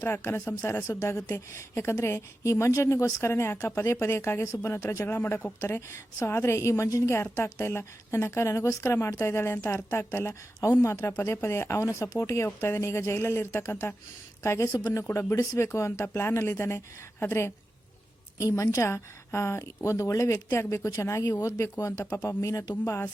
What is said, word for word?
ಹತ್ರ ಅಕ್ಕನ ಸಂಸಾರ ಸುದ್ದಾಗುತ್ತೆ. ಯಾಕಂದರೆ ಈ ಮಂಜನಿಗೋಸ್ಕರನೇ ಅಕ್ಕ ಪದೇ ಪದೇ ಕಾಗೆ ಸುಬ್ಬನ ಹತ್ರ ಜಗಳ ಮಾಡೋಕೆ ಹೋಗ್ತಾರೆ. ಸೊ ಆದರೆ ಈ ಮಂಜನಿಗೆ ಅರ್ಥ ಆಗ್ತಾ ಇಲ್ಲ, ನನ್ನ ಅಕ್ಕ ನನಗೋಸ್ಕರ ಮಾಡ್ತಾ ಇದ್ದಾಳೆ ಅಂತ ಅರ್ಥ ಆಗ್ತಾ ಇಲ್ಲ. ಅವ್ನು ಮಾತ್ರ ಪದೇ ಪದೇ ಅವನ ಸಪೋರ್ಟಿಗೆ ಹೋಗ್ತಾ ಇದ್ದಾನೆ. ಈಗ ಜೈಲಲ್ಲಿ ಇರ್ತಕ್ಕಂಥ ಕಾಗೆ ಸುಬ್ಬನ್ನು ಕೂಡ ಬಿಡಿಸಬೇಕು ಅಂತ ಪ್ಲ್ಯಾನಲ್ಲಿದ್ದಾನೆ. ಆದರೆ ಈ ಮಂಜ ಒಂದು ಒಳ್ಳೆ ವ್ಯಕ್ತಿ ಆಗಬೇಕು, ಚೆನ್ನಾಗಿ ಓದಬೇಕು ಅಂತ ಪಾಪ ಮೀನಾ ತುಂಬ ಆಸೆ